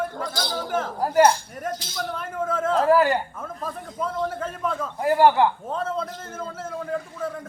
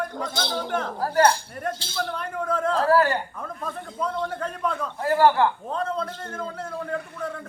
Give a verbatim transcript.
பசங்க வந்து அந்த நிறைய தின்பண்டம் வாங்கி வருவாரு அவனு பசங்க போன உடனே கையை பார்க்கும் கையை பார்க்கும் போன உடனே இதுல ஒண்ணு இதுல ஒண்ணு எடுத்து கூட ரெண்டு